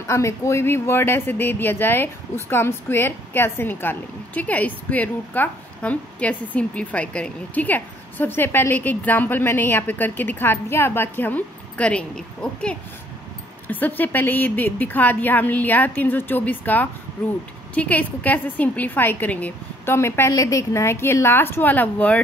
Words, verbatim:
हमें कोई भी वर्ड ऐसे दे दिया जाए उसका हम स्क्वायर कैसे निकालेंगे, ठीक है, स्क्वायर रूट का हम कैसे सिंप्लीफाई करेंगे, ठीक है। सबसे पहले एक एग्जांपल मैंने यहाँ पे करके दिखा दिया, बाकी हम करेंगे। ओके, सबसे पहले ये दिखा दिया, हमने लिया तीन सौ चौबीस का रूट, ठीक है। इसको कैसे सिंप्लीफाई करेंगे, तो हमें पहले देखना है कि ये लास्ट वाला वर्ड